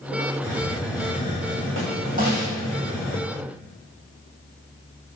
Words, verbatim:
(no speech)